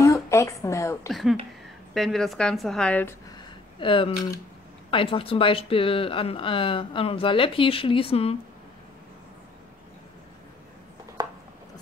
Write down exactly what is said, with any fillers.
U X-Mode. Wenn wir das Ganze halt ähm, einfach zum Beispiel an, äh, an unser Läppi schließen.